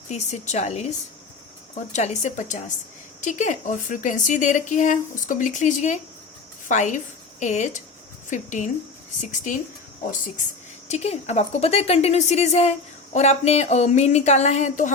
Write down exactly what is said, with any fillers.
तीस से चालीस और चालीस से पचास, ठीक है। और फ्रीक्वेंसी दे रखी है, उसको भी लिख लीजिए, फाइव, एट, फिफ्टीन, सिक्सटीन और सिक्स, ठीक है। अब आपको पता है कंटिन्यूस सीरीज है और आपने मीन निकालना है, तो